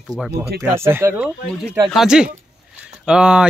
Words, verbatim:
भाई बहुत प्यार से। हाँ जी, आ,